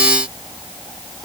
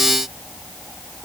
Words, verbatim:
(no speech)